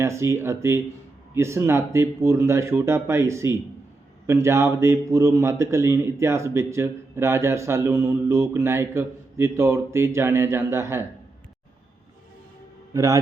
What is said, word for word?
ਸੀ ਅਤੇ ਇਸ ਨਾਤੇ ਪੂਰਨ ਦਾ ਛੋਟਾ ਭਾਈ ਸੀ। ਪੰਜਾਬ ਦੇ ਪੂਰਵ ਮੱਧਕਾਲੀਨ ਇਤਿਹਾਸ ਵਿੱਚ ਰਾਜਾ ਰਸਾਲੂ ਨੂੰ ਲੋਕ ਨਾਇਕ ਦੇ ਤੌਰ 'ਤੇ ਜਾਣਿਆ ਜਾਂਦਾ ਹੈ। ਰਾਜਾ